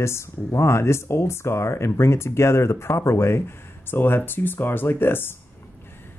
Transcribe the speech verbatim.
this line, this old scar, and bring it together the proper way. So we'll have two scars like this.